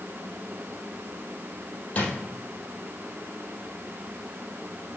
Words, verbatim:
(no speech)